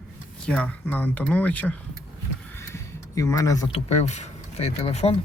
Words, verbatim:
Я на Антоновича. І в мене затупив цей телефон.